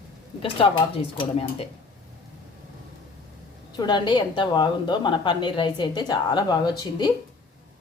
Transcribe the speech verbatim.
ఇంకా stove off చేసుకోవడమే అంతే. చూడండి ఎంత బాగుందో మన పన్నీర్ రైస్ అయితే, చాలా బాగా వచ్చింది.